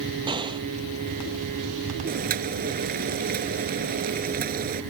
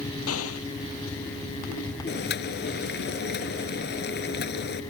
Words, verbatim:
(no speech)